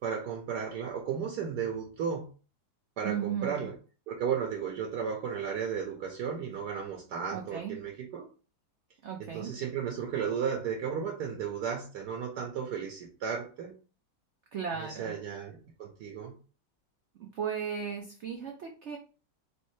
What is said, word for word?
para comprarla o cómo se endeudó para Ujú. comprarla. Porque, bueno, digo, yo trabajo en el área de educación y no ganamos tanto aquí Okey. en México. Okey. Entonces, siempre me surge la duda, ¿de qué forma te endeudaste? No no tanto felicitarte, no sé Claro. allá contigo. Pues, fíjate que